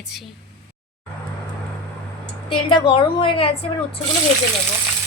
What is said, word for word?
তেলটা গরম হয়ে গেছে, এবার উচ্ছেগুলো ভেজে নেব।